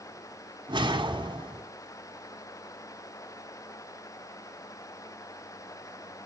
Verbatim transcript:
(no speech)